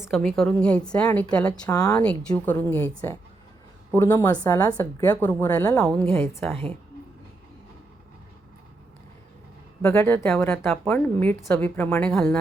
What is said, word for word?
कमी करून घ्यायचा आहे आणि त्याला छान एकजीव करून घ्यायचा आहे. पूर्ण मसाला सगळ्या कुरमुऱ्याला लावून घ्यायचा आहे. बघा तर त्यावर आता आपण मीठ चवीप्रमाणे घालणार